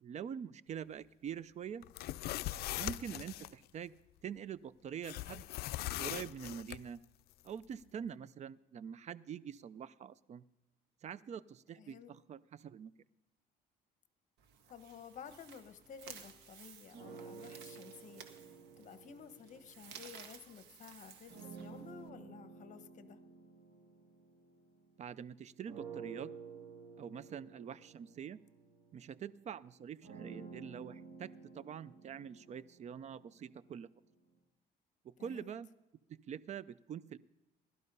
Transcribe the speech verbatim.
لو المشكلة بقى كبيرة شوية ممكن إن أنت تحتاج تنقل البطارية لحد قريب من المدينة، أو تستنى مثلا لما حد يجي يصلحها. أصلا ساعات كده التصليح تمام. بيتأخر حسب المكان. طب هو بعد ما بشتري البطارية أو الألواح الشمسية تبقى في مصاريف شهرية لازم أدفعها غير الصيانة ولا خلاص كده؟ بعد ما تشتري البطاريات أو مثلا ألواح الشمسية مش هتدفع مصاريف شهرية غير لو احتجت طبعا تعمل شوية صيانة بسيطة كل فترة، وكل بقى فهمت. التكلفة بتكون في